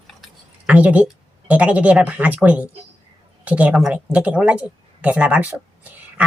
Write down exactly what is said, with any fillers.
আমি যদি এটাকে যদি এবার ভাঁজ করে দিই ঠিক এরকমভাবে, দেখতে কেমন লাগছে টেসলা বাক্স।